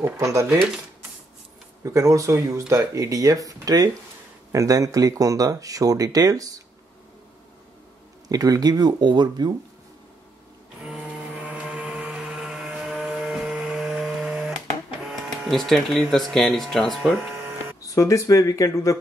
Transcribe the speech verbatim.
open the lid. You can also use the A D F tray and then click on the show details. It will give you overview. Instantly the scan is transferred. So this way we can do the